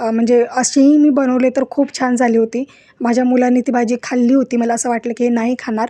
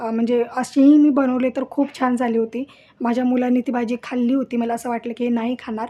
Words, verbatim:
म्हणजे अशीही मी बनवले तर खूप छान झाली होती. माझ्या मुलांनी ती भाजी खाल्ली होती. मला असं वाटलं की हे नाही खाणार,